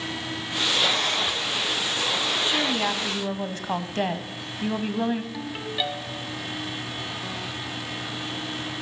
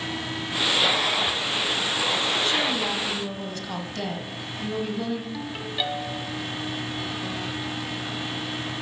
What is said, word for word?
Shortly after you are what is called dead, you will be willing